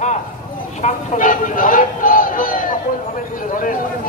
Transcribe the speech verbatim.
স্বাচ্ছন্দ্য তুলে ধরেন এবং সফলভাবে তুলে ধরেন।